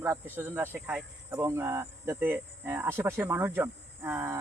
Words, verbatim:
আমরা আত্মীয় স্বজনরা আসে খাই এবং যাতে আশেপাশের মানুষজন